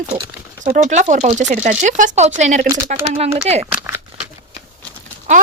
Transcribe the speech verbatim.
Two. So டோட்டலாக four pouches எடுத்தாச்சு. First பவுச்சில் என்ன இருக்குன்னு சொல்லி பார்க்கலாங்களா உங்களுக்கு?